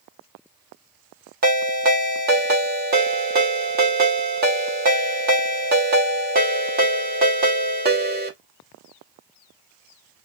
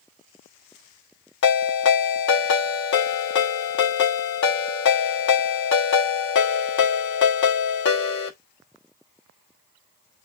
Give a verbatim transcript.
(no speech)